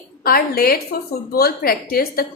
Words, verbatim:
are late for football practice. The